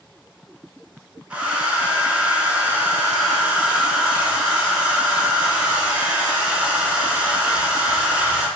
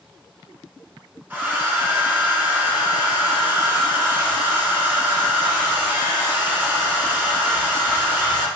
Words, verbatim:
(no speech)